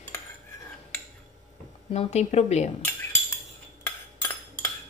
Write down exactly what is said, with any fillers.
não tem problema.